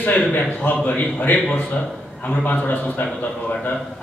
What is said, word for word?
सय रुपैयाँ थप गरी हरेक वर्ष हाम्रो पाँचवटा संस्थाको तर्फबाट